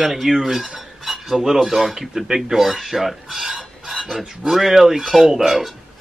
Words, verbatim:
I'm gonna use the little door and keep the big door shut when it's really cold out.